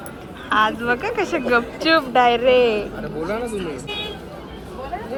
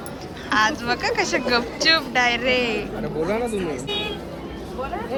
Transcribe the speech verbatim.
आज बघा कशा गपचूप डायरेक्ट. बोला ना तुम्ही.